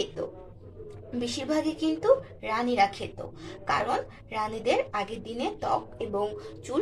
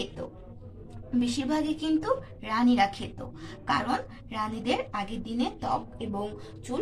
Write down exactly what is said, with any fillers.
খেত, বেশিরভাগই কিন্তু রানীরা খেত, কারণ রানীদের আগের দিনে ত্বক এবং চুল